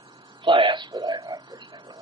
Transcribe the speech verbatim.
class, but I, I personally